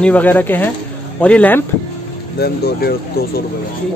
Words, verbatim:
वगैरह के हैं। और ये लैंप लैंप दो डेढ़ दो सौ रुपये।